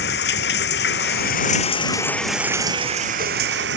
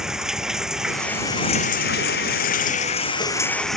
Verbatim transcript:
(no speech)